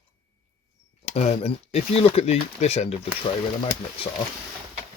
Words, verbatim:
Um, and if you look at the this end of the tray where the magnets are,